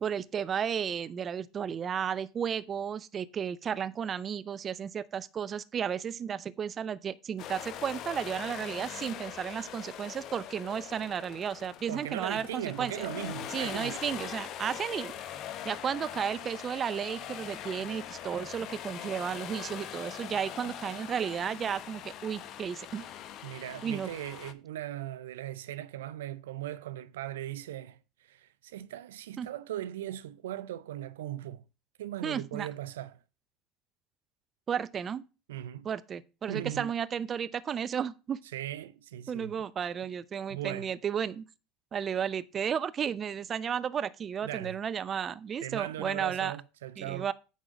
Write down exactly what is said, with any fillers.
por el tema de, de la virtualidad, de juegos, de que charlan con amigos y hacen ciertas cosas que a veces sin darse cuenta, las lle- sin darse cuenta la llevan a la realidad sin pensar en las consecuencias porque no están en la realidad, o sea, piensan Porque que no no van a haber distinguen, porque es consecuencias. lo mismo. Sí, no distingue, o sea, hacen y ya cuando cae el peso de la ley que los detiene y pues todo eso lo que conlleva los juicios y todo eso, ya ahí cuando caen en realidad ya como que, uy, ¿qué hice? Mira, Uy, no. viste, eh, una de las escenas que más me conmueve es cuando el padre dice, "Se está, si Mm, estaba todo el día en su cuarto con la compu, ¿qué malo le mm, podía na- pasar?" fuerte, ¿no? Ujú. Fuerte. Por eso hay que estar muy atento ahorita con eso. Sí, sí, Uno sí. como padre, yo estoy muy Bueno, pendiente. Y bueno, vale, vale, te dejo porque me me están llamando por aquí, voy a atender dale. una llamada. Te ¿Listo? mando un Bueno, abrazo. habla. Chao, chao. Igual.